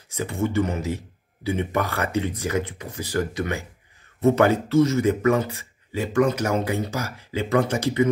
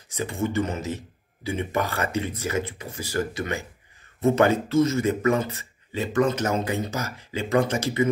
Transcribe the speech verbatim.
c'est pour vous demander de ne pas rater le direct du professeur demain. Vous parlez toujours des plantes. Les plantes là, on ne gagne pas. Les plantes là qui peuvent nous